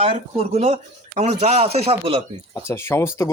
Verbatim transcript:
আর খোরগুলো আমরা যা আছে সব গোলাপি। আচ্ছা, সমস্ত